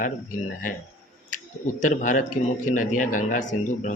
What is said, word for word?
विचार भिन्न है। तो उत्तर भारत की मुख्य नदियाँ गंगा, सिंधु,